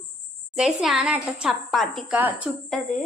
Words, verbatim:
guys ഞാൻ ചപ്പാത്തിക്ക ചുട്ടത്